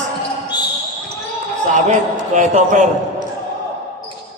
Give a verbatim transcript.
Sabit, Christopher.